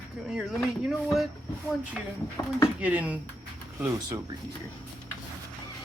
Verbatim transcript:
Come here, let me, you know what? Why don't you, why don't you get in close over here?